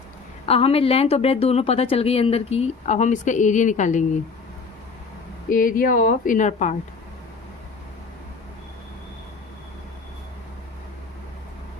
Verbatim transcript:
अब हमें लेंथ और ब्रेथ दोनों पता चल गई अंदर की। अब हम इसका एरिया निकालेंगे, एरिया ऑफ इनर पार्ट।